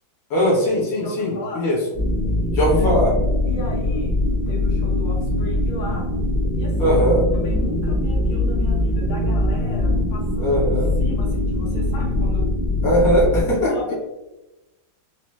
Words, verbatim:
Ah, sim, sim, Já ouviu sim, falar? conheço. Já ouvi falar. E aí, teve o show do Offspring lá, e assim, Aham, também nunca vi aquilo na minha vida, da galera passando por aham, cima, assim, de você, sabe? Quando aham.